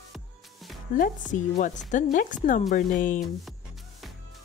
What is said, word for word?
Let's see what's the next number name.